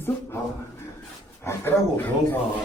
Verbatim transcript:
쓱 아, 아, 빼라고 동영상.